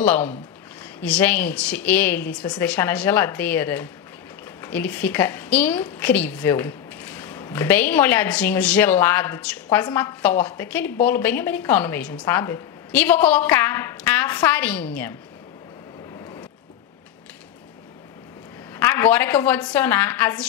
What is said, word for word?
E, gente, ele, se você deixar na geladeira, ele fica incrível. Bem molhadinho, gelado, tipo quase uma torta. Aquele bolo bem americano mesmo, sabe? E vou colocar a farinha. Agora que eu vou adicionar as